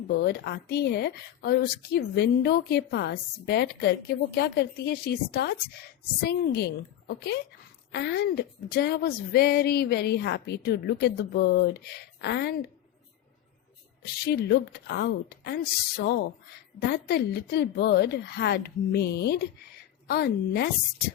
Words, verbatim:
Bird आती है और उसकी विंडो के पास बैठ करके वो क्या करती है, she starts singing. Okay, and Jaya was very very happy to look at the bird, and she looked out and saw that the little bird had made a nest